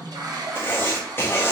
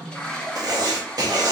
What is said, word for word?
(no speech)